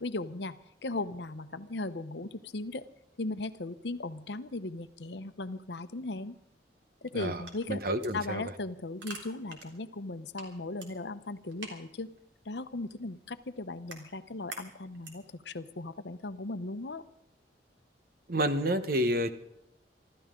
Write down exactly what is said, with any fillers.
Ví dụ nha, cái hôm nào mà cảm thấy hơi buồn ngủ chút xíu đó, thì mình hãy thử tiếng ồn trắng thay vì nhạc nhẹ hoặc là ngược lại chẳng hạn. Thế thì Ờ, không biết á, mình thử thử sao bạn sao đã coi. từng thử ghi chú lại cảm giác của mình sau mỗi lần thay đổi âm thanh kiểu như vậy chưa? Đó cũng chính là một cách giúp cho bạn nhận ra cái loại âm thanh nào nó thực sự phù hợp với bản thân của mình luôn á. Mình á thì, ờ